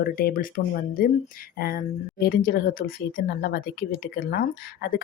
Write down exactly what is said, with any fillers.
ஒரு table spoon வந்து பெருஞ்சீரகத்தூள் சேர்த்து நல்லா வதக்கி விட்டுக்கலாம். அதுக்கு